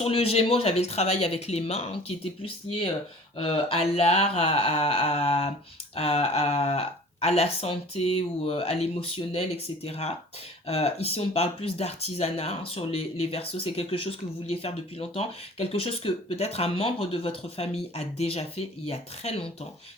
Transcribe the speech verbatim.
Sur le Gémeaux, j'avais le travail avec les mains, hein, qui était plus lié euh, euh, à l'art, à, à, à, à, à la santé ou euh, à l'émotionnel, et cetera. Euh, ici, on parle plus d'artisanat, hein, sur les, les Verseaux. C'est quelque chose que vous vouliez faire depuis longtemps, quelque chose que peut-être un membre de votre famille a déjà fait il y a très longtemps.